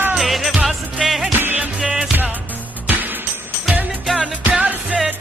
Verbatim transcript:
तेरे वास्ते नीलम जैसा प्रेम का प्यार से